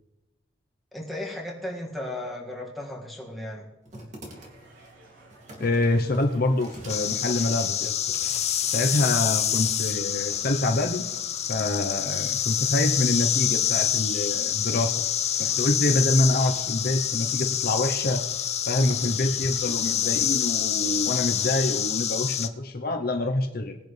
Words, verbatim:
انت ايه حاجات تانية انت جربتها كشغل يعني؟ آه، اشتغلت برضو في محل ملابس يا اسطى. ساعتها كنت في ثالثه اعدادي، فكنت خايف من النتيجه بتاعت الدراسه. رحت قلت ايه، بدل ما انا اقعد في البيت والنتيجه تطلع وحشه، فاهم، وفي البيت يفضلوا متضايقين و... وانا متضايق ونبقى وشنا في وش بعض، لا انا اروح اشتغل.